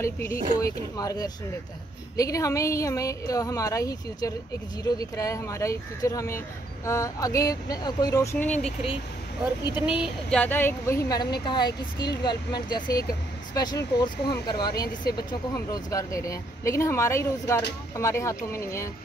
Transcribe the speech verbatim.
वाली पीढ़ी को एक मार्गदर्शन देता है। लेकिन हमें ही हमें हमारा ही फ्यूचर एक जीरो दिख रहा है, हमारा ही फ्यूचर हमें आगे कोई रोशनी नहीं दिख रही। और इतनी ज़्यादा एक वही मैडम ने कहा है कि स्किल डेवलपमेंट जैसे एक स्पेशल कोर्स को हम करवा रहे हैं जिससे बच्चों को हम रोज़गार दे रहे हैं, लेकिन हमारा ही रोज़गार हमारे हाथों में नहीं है।